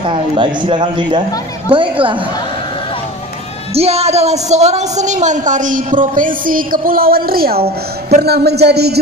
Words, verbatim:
Baik, silakan Linda. Baiklah. Dia adalah seorang seniman tari Provinsi Kepulauan Riau, pernah menjadi